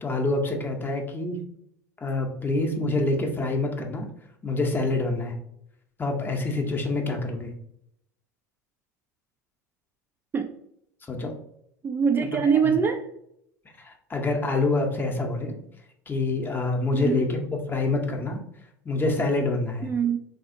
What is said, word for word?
तो आलू आपसे कहता है कि अ, प्लीज़ मुझे लेके फ्राई मत करना, मुझे सैलेड बनना है। तो आप ऐसी सिचुएशन में क्या करोगे? सोचो। मुझे क्या नहीं बनना? अगर आलू आपसे ऐसा बोले कि अ, मुझे हम्म लेके मुझे फ्राई मत करना, मुझे सैलेड बनना है, हम्म